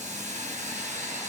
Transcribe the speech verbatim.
(no speech)